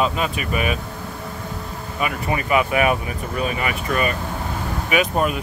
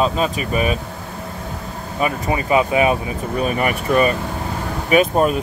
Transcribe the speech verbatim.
Not too bad. Under twenty-five thousand, it's a really nice truck. Best part of this